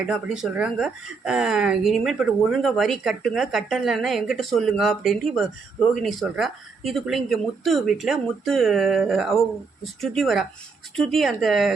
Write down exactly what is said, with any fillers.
அப்படின்னு சொல்கிறாங்க. இனிமேல் பட்டு ஒழுங்காக வரி கட்டுங்க, கட்டலைன்னா என்கிட்ட சொல்லுங்க அப்படின்ட்டு இப்போ ரோகிணி சொல்கிறா. இதுக்குள்ளே இங்கே முத்து வீட்டில் முத்து அவ ஸ்ருதி வரா. ஸ்ருதி அந்த